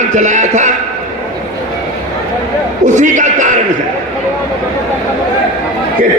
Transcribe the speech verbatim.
चलाया था, उसी का कारण है कि